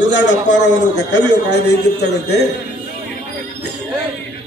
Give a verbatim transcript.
అప్పారావు అని ఒక కవి ఒక ఆయన ఏం చెప్తాడంటే